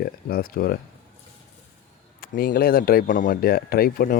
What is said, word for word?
Last வர நீங்களே எதை ட்ரை பண்ண மாட்டியா? ட்ரை பண்ண